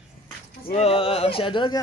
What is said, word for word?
Wah, masih ada lagi.